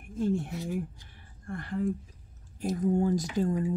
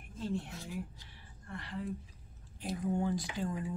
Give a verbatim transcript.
Anyhow, I hope everyone's doing